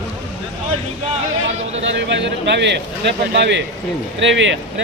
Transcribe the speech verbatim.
બાવીસ ત્રેપન બાવીસ ત્રેવીસ